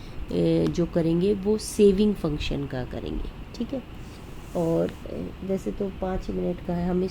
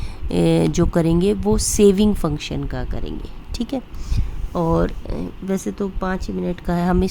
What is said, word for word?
जो करेंगे वो सेविंग फंक्शन का करेंगे, ठीक है। और वैसे तो पाँच ही मिनट का है, हम